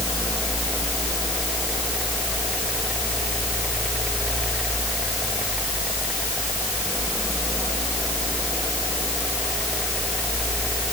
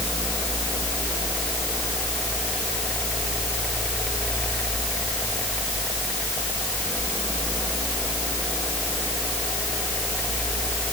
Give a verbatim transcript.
(no speech)